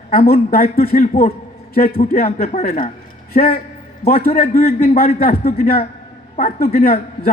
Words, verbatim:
এমন দায়িত্বশীল পোস্ট সে ছুটে আনতে পারে না। সে বছরে দুই একদিন বাড়িতে আসতো কিনা পারতো কিনা